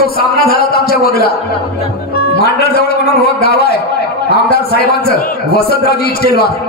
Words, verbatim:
सामना झाला होता आमच्या वगला मांडर जवळ म्हणून गाव आहे आमदार साहेबांचं वसंतरावजी इचकेलवार